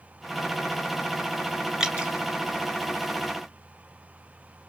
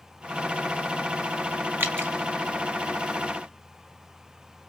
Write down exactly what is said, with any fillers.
(no speech)